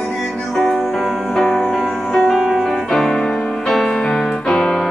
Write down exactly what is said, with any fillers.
(no speech)